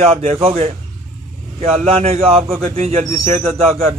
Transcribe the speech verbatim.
आप देखोगे कि अल्लाह ने आपको कितनी जल्दी सेहत अता कर दी।